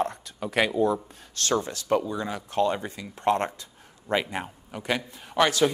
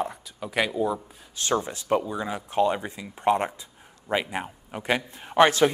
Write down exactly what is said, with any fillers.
product, okay, or service, but we're going to call everything product right now, okay? All right, so